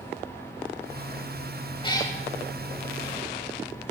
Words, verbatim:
(no speech)